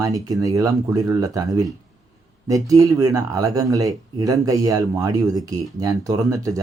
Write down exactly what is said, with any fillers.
മാനിക്കുന്ന ഇളം കുളിരുള്ള തണുവിൽ നെറ്റിയിൽ വീണ അളകങ്ങളെ ഇടം കൈയാൽ മാടി ഒതുക്കി ഞാൻ തുറന്നിട്ട